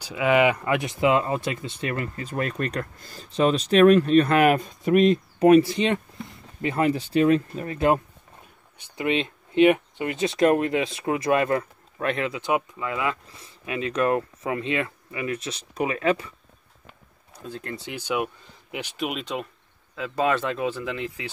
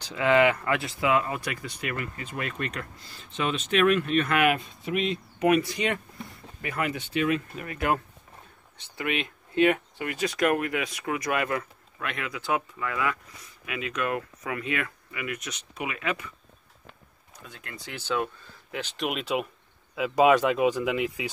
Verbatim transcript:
uh, I just thought I'll take the steering. It's way quicker. So the steering, you have three points here behind the steering. There we go. There's three here. So we just go with a screwdriver right here at the top, like that, and you go from here and you just pull it up, as you can see. So there's two little uh, bars that goes underneath these